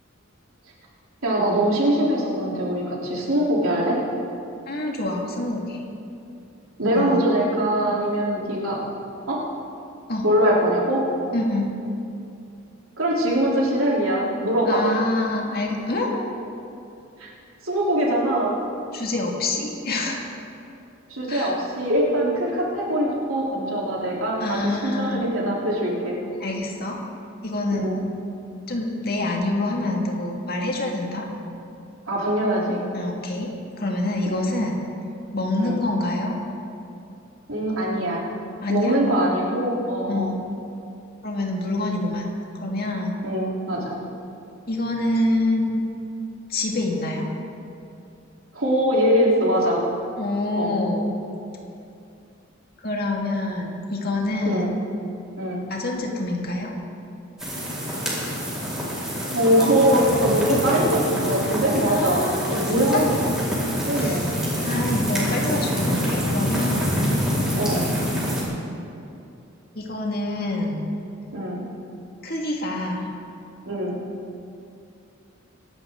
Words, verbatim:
야, 나 너무 심심해서 우리 같이 스무고개 할래? 음, 좋아. 스무고개. 내가 먼저 이거, 낼까? 아니면 네가 어? 어, 뭘로 할 거냐고? 응, 응. 그럼 지금부터 시작이야. 물어봐. 아, 알, 응? 스무고개잖아. 주제 없이? 주제 없이 일단 큰 카테고리부터 먼저 내가 아주 아, 친절하게 대답해 줄게. 알겠어. 이거는 음. 좀 네, 아니요 하면 안 되고 말해줘야 된다. 아, 당연하지. 응, 오케이. 그러면은 이것은 먹는 음. 건가요? 음, 아니야. 아니야? 먹는 거 아니고, 어, 어, 그러면은 물건이구만. 그러면 음, 맞아. 이거는 집에 있나요? 오, 예리했어, 맞아. 어, 오, 그러면 이거는 음, 음. 가전제품인가요? 오, 너무 빨리 맞춘 것 같은데? 맞아. 물건, 아, 이거 빨리 맞추네. 그러면 어, 이거는 음, 크기가 음.